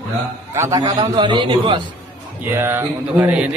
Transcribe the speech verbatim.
Kata-kata untuk hari ini, Bos. Ya, untuk hari ini